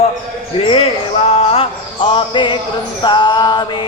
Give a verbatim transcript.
ग्रेवा आपे कृंता मे